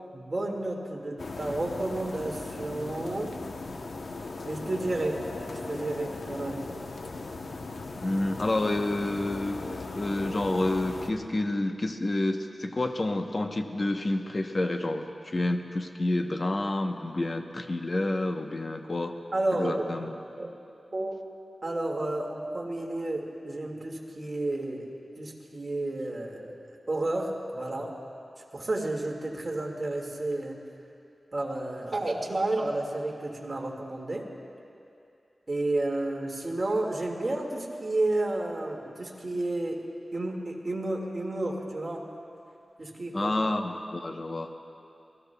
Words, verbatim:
Bonne note de ta recommandation. Et je te dirai. Je te dirai. Voilà. Hum, alors, euh, euh, genre, euh, qu'est-ce qu'il, qu'est-ce, euh, c'est quoi ton, ton type de film préféré? Genre, tu aimes tout ce qui est drame, ou bien thriller, ou bien quoi? Alors, exactement. oh, alors euh, en premier lieu, j'aime tout ce qui est, tout ce qui est euh, horreur. Voilà. C'est pour ça que j'ai- j'étais très intéressé par, euh, par la série que tu m'as recommandée. Et euh, sinon, j'aime bien tout ce qui est, euh, tout ce qui est hum- humour, humour, tu vois. Tout ce qui est comique. Ah, ouais, je vois.